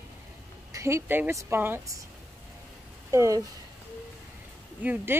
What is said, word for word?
keep their response of you did